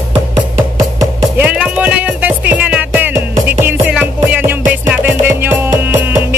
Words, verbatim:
Yan lang muna yung testingan natin. Di fifteen lang po yan yung base natin. Then yung